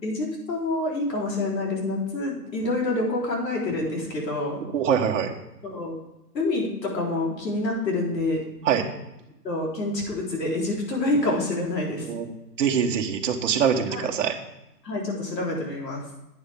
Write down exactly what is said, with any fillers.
エジプトもいいかもしれないです。夏、いろいろ旅行考えてるんですけど、お、はいはいはい。そう海とかも気になってるんで、はい。そう建築物でエジプトがいいかもしれないです。お、ぜひぜひ、ちょっと調べてみてください。はい、ちょっと調べてみます。